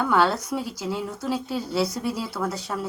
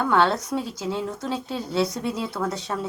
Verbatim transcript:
মা লক্ষ্মী কিচেনে নতুন একটি রেসিপি নিয়ে তোমাদের সামনে